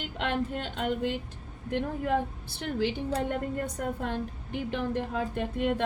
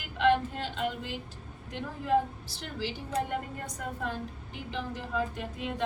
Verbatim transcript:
I'm here, I'll wait. They know you are still waiting while loving yourself, and deep down their heart, they're clear that